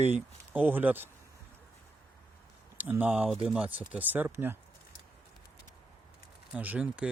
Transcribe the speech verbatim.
Огляд на одинадцяте серпня жінки